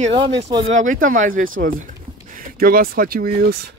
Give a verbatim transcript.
Não, minha esposa não aguenta mais ver a esposa. Que eu gosto de Hot Wheels.